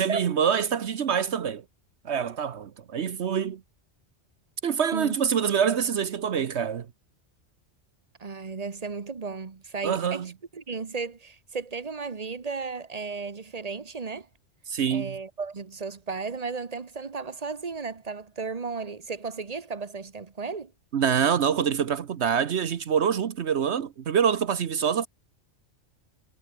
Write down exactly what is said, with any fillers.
é minha irmã, e você tá pedindo demais também. Aí ela, tá bom, então. Aí fui. E foi, tipo assim, uma das melhores decisões que eu tomei, cara. Ai, deve ser muito bom. Sair. É que, Aham. tipo assim, você, você teve uma vida é, diferente, né? Sim. É, longe dos seus pais, mas ao mesmo tempo você não tava sozinho, né? Tu tava com teu irmão ali. Você conseguia ficar bastante tempo com ele? Não, não, quando ele foi pra faculdade, a gente morou junto o primeiro ano. O primeiro ano que eu passei em Viçosa,